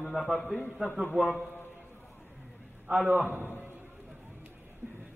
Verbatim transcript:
Il n'en a pas pris, ça se voit. Alors...